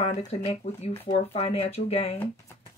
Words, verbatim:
trying to connect with you for financial gain.